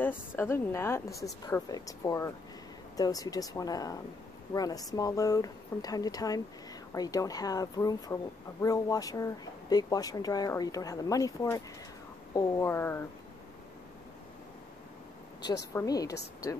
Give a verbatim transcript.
this. Other than that, this is perfect for those who just want to um, run a small load from time to time, or you don't have room for a real washer, big washer and dryer, or you don't have the money for it, or just for me, just